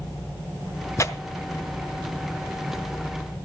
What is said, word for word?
(no speech)